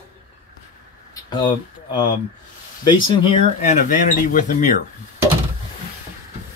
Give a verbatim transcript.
a um, basin here and a vanity with a mirror.